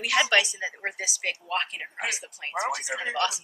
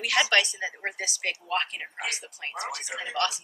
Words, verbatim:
We had bison that were this big walking across the plains, which is kind of awesome.